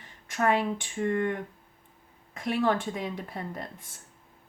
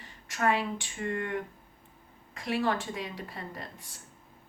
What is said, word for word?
trying to cling on to their independence.